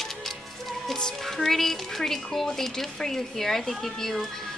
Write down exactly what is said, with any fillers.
It's pretty, pretty cool what they do for you here. They give you